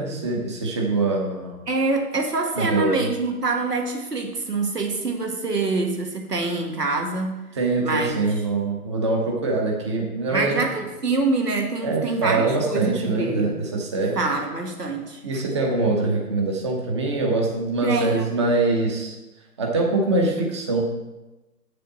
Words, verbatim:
Você você chegou a É essa a ver cena o mesmo, tá no Netflix, não sei se você se você tem em casa, tenho, tenho sim, mas vou vou dar uma procurada aqui. Não, mas já tem filme, né, tem é, tem fala várias coisas bastante, né, de dele. dessa série. Fala bastante. E você tem alguma outra recomendação pra mim? Eu gosto de umas séries Tenho. mais até um pouco mais de ficção.